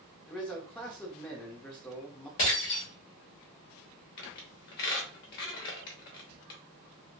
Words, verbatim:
There is a class of men in Bristol.